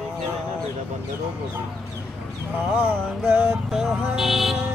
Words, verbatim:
भांगत है